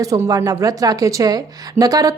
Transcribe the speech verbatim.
સોમવારના વ્રત રાખે છે. નકારાત્મક